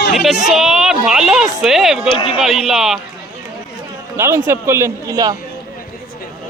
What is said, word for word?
Shot ভালো save goalkeeper ইলা, দারুণ সেভ করলেন ইলা।